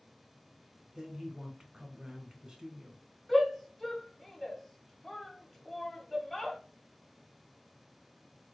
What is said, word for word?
then he'd want to come round to the studio. Mister Venus, turn toward the mouth!